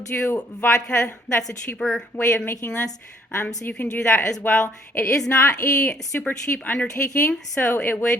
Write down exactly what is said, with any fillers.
do vodka. That's a cheaper way of making this, um, so you can do that as well. It is not a super cheap undertaking, so it would